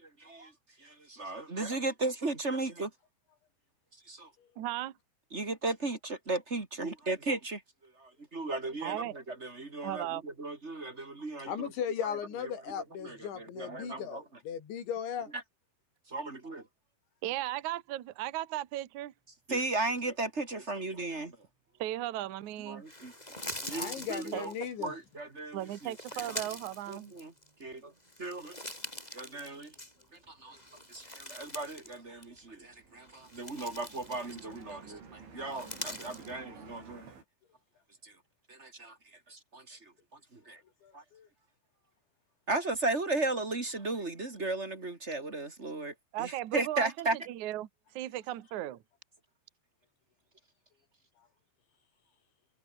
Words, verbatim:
No. Did you get this picture, Mika? Huh? You get that picture? That picture? That picture? I'm gonna tell y'all another app that's jumping. That Bigo. That Bigo app. So I'm in the clear. Yeah, I got the. I got that picture. See, I ain't get that picture from you then. See, hold on. Let me. I ain't got none either. Let me take the photo. Hold on. Okay. Goddamn it. That's about it. Goddamn it. Shit. Then we know about four or five minutes. We know it. Y'all, after the game, you know what I'm saying? I should say, who the hell Alicia Dooley? This girl in the group chat with us, Lord. Okay, Boo Boo, I sent it to you. See if it comes through.